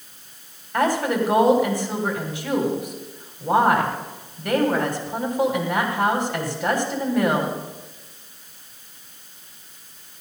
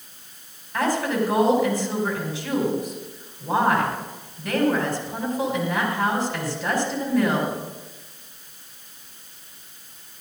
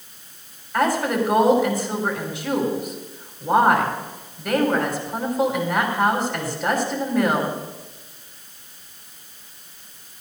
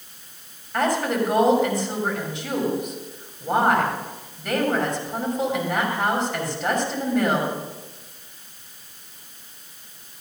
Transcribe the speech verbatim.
As for the gold and silver and jewels, why, they were as plentiful in that house as dust in a mill.